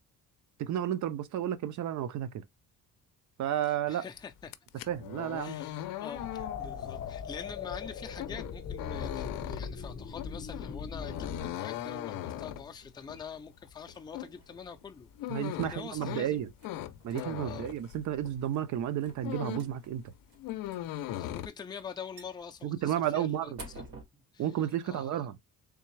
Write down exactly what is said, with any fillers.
تقنعه ان انت البسطه، يقول لك يا باشا لا انا واخدها كده. فلا، انت فاهم، لا لا يا عم. اه بالظبط، لان مع ان في حاجات ممكن يعني يعني في اعتقادي مثلا لو انا جبت المعده وعملتها بعشر ثمنها، ممكن في عشر مرات اجيب ثمنها كله. ما هي دي اسمها لكن هو حكمه اصلا عايز. مبدئيه. ما دي حكمه مبدئيه، بس انت ايش ضمنك المعده اللي انت هتجيبها هتبوظ معاك امتى؟ ممكن ترميها بعد اول مره اصلا ممكن ترميها وتخسر بعد فيها اول مره، التصرف. وممكن ما تلاقيش قطع اه غيرها.